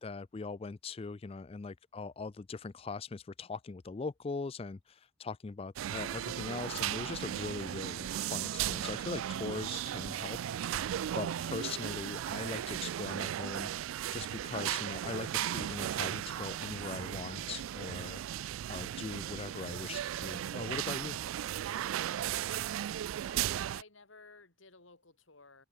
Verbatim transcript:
that we all went to, you know, and like all, all the different classmates were talking with the locals and talking about uh, everything else, and it was just a really, really fun experience. So I feel like tours can help, but personally, I like to explore on my own just because, you know, I like the freedom of having to go anywhere I want or uh, do whatever I wish to do. Uh, what about you? I never did a local tour.